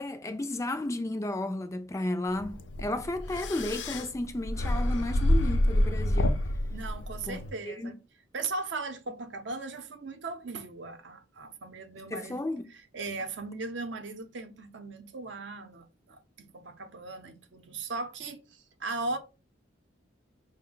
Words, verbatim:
É, é bizarro de linda a orla da praia lá. Ela foi até eleita recentemente a orla mais bonita do Brasil. Não, com Porque... certeza. O pessoal fala de Copacabana, eu já fui muito ao Rio. A, a família do meu Você marido. Foi? É, a família do meu marido tem um apartamento lá no, no, em Copacabana e tudo. Só que a